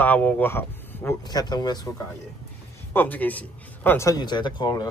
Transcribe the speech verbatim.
Star Wars 嗰盒 Captain West 嗰架嘢，不過唔知幾時，可能七月就係得個兩。